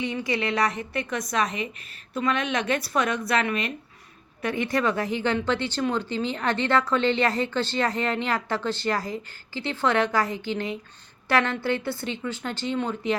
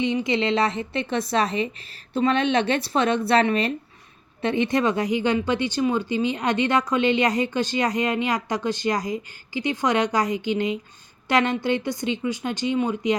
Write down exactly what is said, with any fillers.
Clean केलेलं आहे ते कसं आहे तुम्हाला लगेच फरक जाणवेल। तर इथे बघा ही गणपतीची मूर्ती मी आधी दाखवलेली आहे कशी आहे आणि आता कशी आहे, किती फरक आहे की नाही। त्यानंतर इथं श्रीकृष्णाची ही मूर्ती आहे।